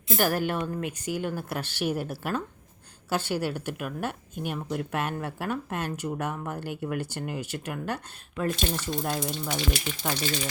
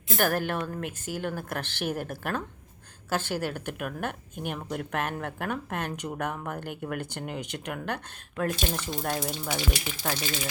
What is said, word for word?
എന്നിട്ട് അതെല്ലാം ഒന്ന് മിക്സിയിലൊന്ന് ക്രഷ് ചെയ്തെടുക്കണം. ക്രഷ് ചെയ്തെടുത്തിട്ടുണ്ട്. ഇനി നമുക്കൊരു പാൻ വെക്കണം. പാൻ ചൂടാകുമ്പോൾ അതിലേക്ക് വെളിച്ചെണ്ണ ഒഴിച്ചിട്ടുണ്ട്. വെളിച്ചെണ്ണ ചൂടായി വരുമ്പോൾ അതിലേക്ക് കടുക്